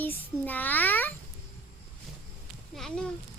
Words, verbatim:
Is na? Na ano?